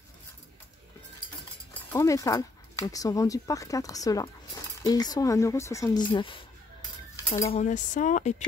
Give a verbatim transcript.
en métal. Donc ils sont vendus par quatre ceux-là. Et ils sont à un euro soixante-dix-neuf. Alors on a ça et puis